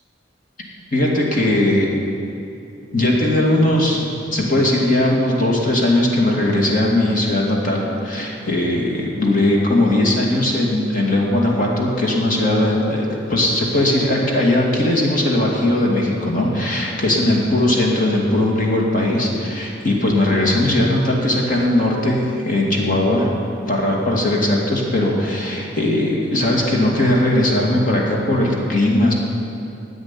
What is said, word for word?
Fíjate que ya tiene algunos, se puede decir ya unos dos, tres años que me regresé a mi ciudad natal. Eh, duré como diez años en, en León, Guanajuato, que es una ciudad, eh, pues se puede decir, aquí- allá, aquí le decimos el Bajío de México, ¿no? Que es en el puro centro, en el puro ombligo del país. Y pues me regresé a mi ciudad natal, que es acá en el norte, en Chihuahua, para, para ser exactos, pero eh, sabes que no quería regresarme para acá por el clima,